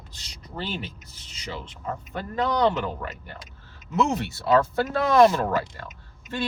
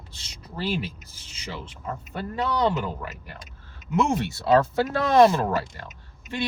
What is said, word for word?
Streaming shows are phenomenal right now. Movies are phenomenal right now.